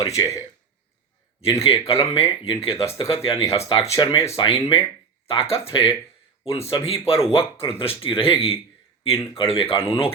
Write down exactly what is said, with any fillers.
परिचय है, जिनके कलम में, जिनके दस्तखत यानी हस्ताक्षर में, साइन में ताकत है, उन सभी पर वक्र दृष्टि रहेगी इन कड़वे कानूनों